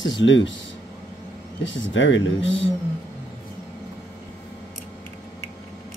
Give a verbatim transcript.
This is loose. This is very loose.